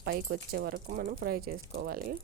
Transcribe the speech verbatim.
పైకి వచ్చే వరకు మనం ఫ్రై చేసుకోవాలి.